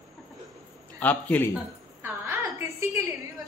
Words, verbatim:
आपके लिए, हाँ किसी के लिए भी